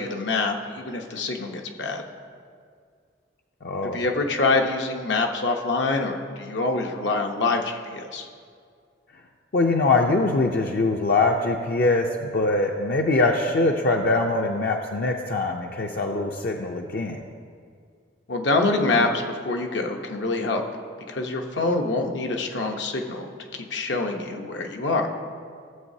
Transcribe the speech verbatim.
the map even if the signal gets bad. Oh. Have you ever tried using maps offline, or do you always rely on live G P S? Well, you know, I usually just use live G P S, but maybe I should try downloading maps next time in case I lose signal again. Well, downloading maps before you go can really help because your phone won't need a strong signal to keep showing you where you are.